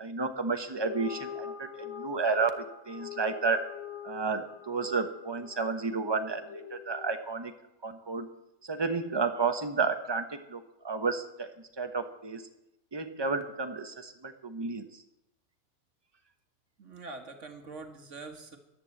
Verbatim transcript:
uh, you know, commercial aviation entered a new era with planes like the uh, those uh, Boeing seven oh one and later the iconic Concorde. Suddenly, uh, crossing the Atlantic took hours st- instead of days. Air travel becomes accessible to millions. Yeah, the Concorde deserves